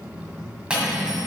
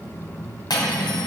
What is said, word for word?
(no speech)